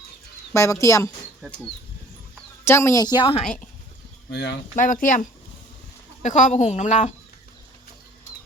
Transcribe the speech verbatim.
ใบบักเทียมจักไม่ใหญ่เคี้ยวหายใบบักเทียมไปคอบักหุ่งน้ำลาว